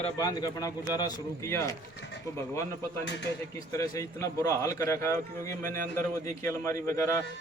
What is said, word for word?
बांध के अपना गुजारा शुरू किया तो भगवान ने पता नहीं कैसे किस तरह से इतना बुरा हाल कर रखा है, क्योंकि मैंने अंदर वो देखी अलमारी वगैरह